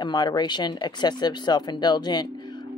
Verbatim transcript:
in moderation, excessive, self-indulgent,